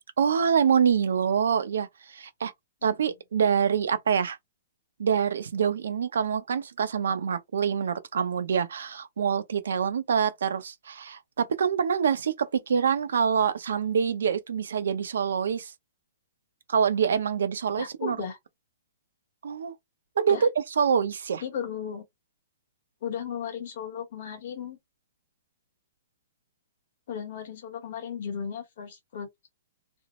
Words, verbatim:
Oh, Lemonilo, ya. Eh, tapi dari apa ya, dari sejauh ini kamu kan suka sama Mark Lee, menurut kamu dia multi talented, terus tapi kamu pernah nggak sih kepikiran kalau someday dia itu bisa jadi solois? Kalau dia emang jadi Udah solois menurut udah oh oh dia udah tuh udah solois ya? dia baru udah ngeluarin solo kemarin udah ngeluarin solo kemarin judulnya First Fruit.